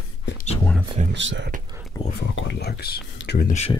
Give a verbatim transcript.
So one of the things that Lord Farquaad likes during the shave